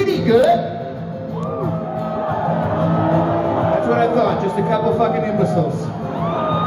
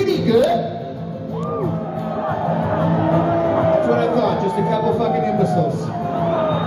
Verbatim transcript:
Pretty good. That's what I thought, just a couple fucking imbeciles.